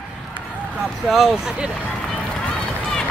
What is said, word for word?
Stop cells. I did it.